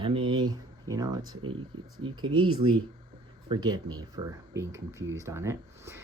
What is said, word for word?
I mean, you know, it's, it's you could easily forgive me for being confused on it.